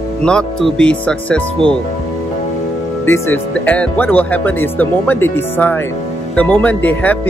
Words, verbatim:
not to be successful. This is the, and what will happen is the moment they decide, the moment they have